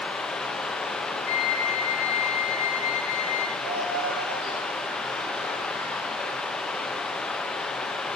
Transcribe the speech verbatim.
(no speech)